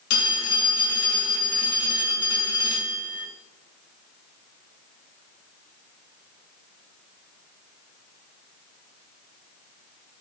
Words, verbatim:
(no speech)